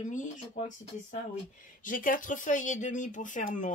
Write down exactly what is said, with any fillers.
Je crois que c'était ça, oui. J'ai quatre feuilles et demi pour faire mon